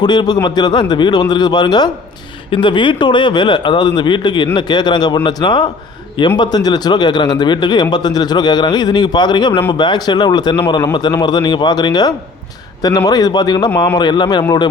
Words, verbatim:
குடியிருப்புக்கு மத்தியில் தான் இந்த வீடு வந்திருக்குது பாருங்கள். இந்த வீட்டுடைய விலை, அதாவது இந்த வீட்டுக்கு என்ன கேட்குறாங்க அப்படின்னாச்சுன்னா எண்பத்தஞ்சு லட்ச ரூபா கேட்குறாங்க. இந்த வீட்டுக்கு எண்பத்தஞ்சு லட்ச ரூபா கேட்குறாங்க. இது நீங்கள் பார்க்குறீங்க நம்ம பேக் சைடில் உள்ள தென்னை மரம், நம்ம தென்னை மரம் தான் நீங்கள் பார்க்குறீங்க தென்னை மரம். இது பார்த்திங்கன்னா மாமரம் எல்லாமே நம்மளுடைய